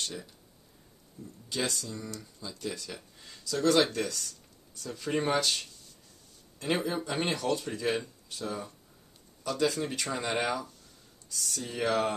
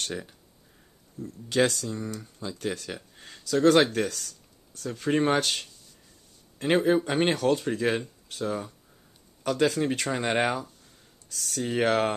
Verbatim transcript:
it. I'm guessing like this, yeah. So it goes like this. So pretty much, and it, it I mean it holds pretty good. So I'll definitely be trying that out. See. Uh,